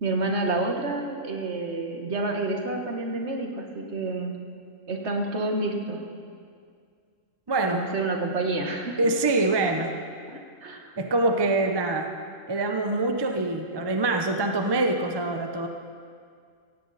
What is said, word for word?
Mi hermana, la otra, eh, ya va a egresar también de médico, así que estamos todos listos para Bueno, hacer una compañía. eh, sí, bueno, es como que nada, éramos muchos y ahora hay más, son tantos médicos ahora todos.